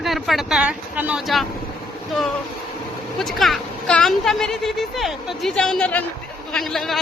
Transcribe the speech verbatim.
घर पड़ता है कनौजा, तो कुछ का, काम था मेरी दीदी से, तो जीजा उन्हें रंग रंग लगा